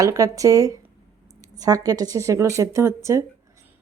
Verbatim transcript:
আলু কাটছে, শাক কেটেছে, সেগুলো সেদ্ধ হচ্ছে।